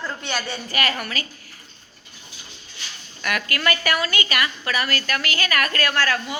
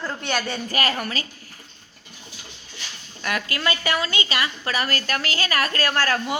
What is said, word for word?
રૂપિયા દે જાય હમણી કિંમત તો હું નહીં કા પણ અમે તમે હે ને આખરે અમારા મોં